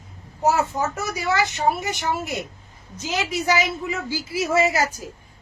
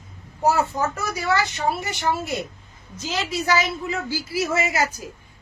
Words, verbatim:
photo দেওয়ার সঙ্গে সঙ্গে যে ডিজাইনগুলো বিক্রি হয়ে গেছে